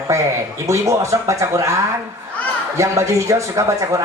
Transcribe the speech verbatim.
Ibu-ibu osok baca Quran. Yang baju hijau suka baca Quran.